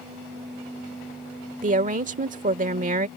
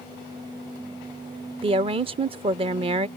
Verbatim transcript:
The arrangements for their marriage